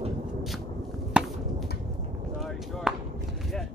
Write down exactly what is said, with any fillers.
Sorry, George. Yeah.